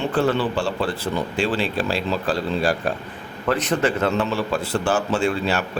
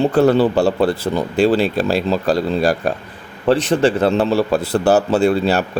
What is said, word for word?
ఎముకలను బలపరచును. దేవునికి మహిమ కలుగును గాక. పరిశుద్ధ గ్రంథములో పరిశుద్ధాత్మ దేవుడి జ్ఞాపకం